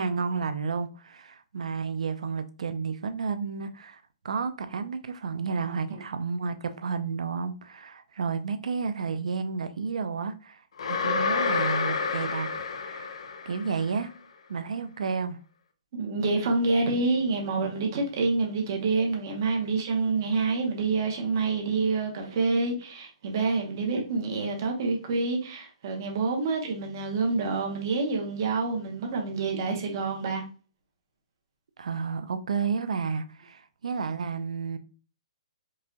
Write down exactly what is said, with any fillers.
À, ngon lành luôn. Mà về phần lịch trình thì có nên, a, có cả mấy cái phần như là hoạt động, à, chụp hình đồ hông? Rồi mấy cái, a, thời gian nghỉ đồ á, thì tui nhớ là lịch dày đặc, kiểu vậy á, bà thấy ô kê hông? Ừm, vậy phân ra đi, ngày một là mình đi check-in, rồi mình đi chợ đêm, rồi ngày mai mình đi săn ngày hai á mình đi, ơ, săn mây rồi đi, ơ, cà phê, ngày ba thì mình đi picnic nhẹ rồi tối bi bi qui, rồi ngày bốn á thì mình, à, gom đồ, mình ghé vườn dâu, mình bắt đầu mình về lại Sài Gòn bà. Ờ, ô kê á bà, với lại là, ừm